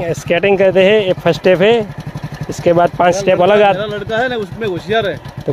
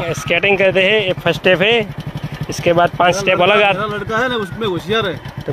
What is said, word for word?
Skating करते हैं, ये फर्स्ट स्टेप है, इसके बाद पांच स्टेप अलग आते हैं। लड़का है ना उसमें होशियार है।